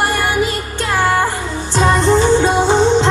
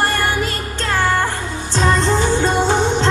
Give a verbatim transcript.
(no speech)